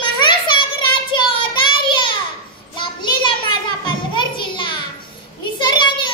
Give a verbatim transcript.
महासागराचे औदार्य लाभलेला माझा पालघर जिल्हा निसर्गाने